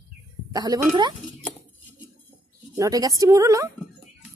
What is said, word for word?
তাহলে বন্ধুরা নটে গাছটি মোড়লো।